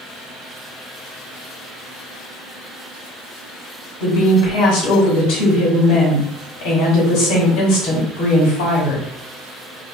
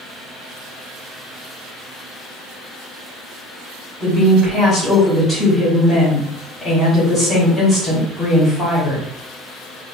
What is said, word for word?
The beam passed over the two hidden men, and at the same instant, Brian fired.